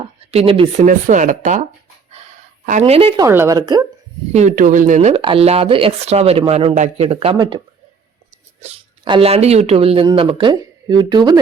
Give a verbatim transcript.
പിന്നെ ബിസിനസ് നടത്താം. അങ്ങനെയൊക്കെ ഉള്ളവർക്ക് യൂട്യൂബിൽ നിന്ന് അല്ലാതെ എക്സ്ട്രാ വരുമാനം ഉണ്ടാക്കിയെടുക്കാൻ പറ്റും. അല്ലാണ്ട് യൂട്യൂബിൽ നിന്ന് നമുക്ക് യൂട്യൂബ്